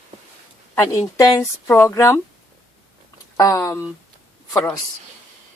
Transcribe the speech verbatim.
an intense program um, for us.